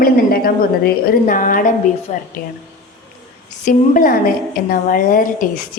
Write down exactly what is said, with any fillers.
നമ്മളിന്ന് ഉണ്ടാക്കാൻ പോകുന്നത് ഒരു നാടൻ ബീഫ് വരട്ടിയാണ്. സിമ്പിളാണ്, എന്നാൽ വളരെ ടേസ്റ്റി.